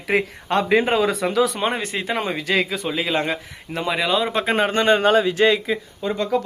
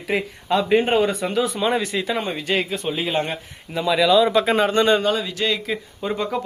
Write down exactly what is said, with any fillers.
அப்படின்ற ஒரு சந்தோஷமான விஷயத்த நம்ம விஜய்க்கு சொல்லிக்கலாங்க. இந்த மாதிரி எல்லாம் ஒரு பக்கம் நடந்துன்னு இருந்தாலும் விஜய்க்கு ஒரு பக்கம்